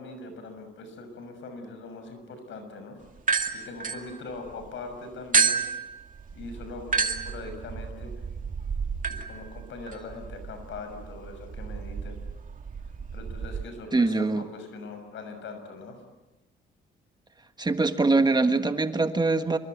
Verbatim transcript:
Para mí pues estar con mi familia es lo más importante, ¿no? Yo tengo pues mi trabajo aparte también y eso lo hago esporádicamente, es como acompañar a la gente a acampar y todo eso, a que mediten, pero tú sabes que eso Sí, pues yo, tampoco es que uno gane tanto, ¿no? sí, pues por lo general yo también trato es